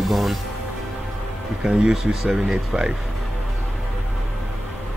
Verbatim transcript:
gone, you can use two seven eight five.